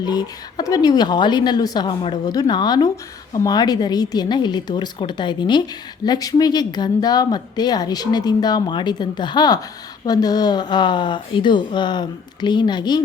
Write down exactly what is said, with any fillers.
ಅಥವಾ ನೀವು ಹಾಲಿನಲ್ಲೂ ಸಹ ಮಾಡಬಹುದು. ನಾನು ಮಾಡಿದ ರೀತಿಯನ್ನು ಇಲ್ಲಿ ತೋರಿಸ್ಕೊಡ್ತಾ ಇದ್ದೀನಿ. ಲಕ್ಷ್ಮಿಗೆ ಗಂಧ ಮತ್ತು ಅರಿಶಿಣದಿಂದ ಮಾಡಿದಂತಹ ಒಂದು ಇದು ಕ್ಲೀನಾಗಿ